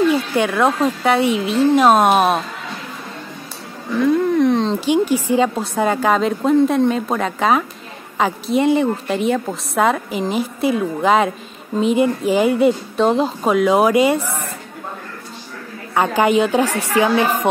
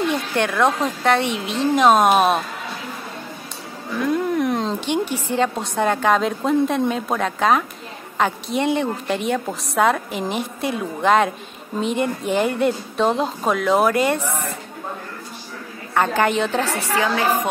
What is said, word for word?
Y este rojo está divino. Mmm, ¿quién quisiera posar acá? A ver, cuéntenme por acá. ¿A quién le gustaría posar en este lugar? Miren, y hay de todos colores. Acá hay otra sesión de fotos.